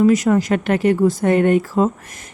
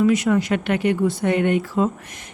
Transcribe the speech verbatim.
তুমি সংসারটাকে গুছাই রাখো,